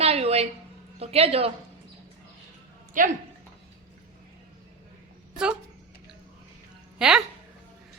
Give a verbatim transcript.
આવી હોય તો કેજો કેમ શું હે